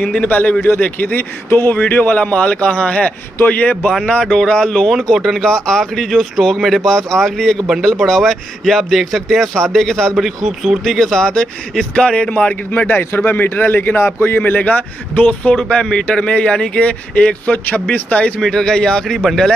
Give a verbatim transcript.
तीन दिन पहले वीडियो देखी थी तो वो वीडियो वाला माल कहाँ है। तो ये बाना डोरा लोन कॉटन का आखिरी जो स्टॉक मेरे पास आखिरी एक बंडल पड़ा हुआ है, ये आप देख सकते हैं सादे के साथ बड़ी खूबसूरती के साथ। इसका रेट मार्केट में ढाई सौ रुपये मीटर है, लेकिन आपको ये मिलेगा दो सौ रुपये मीटर में, यानी कि एक सौ छब्बीस सताईस मीटर का ये आखिरी बंडल है।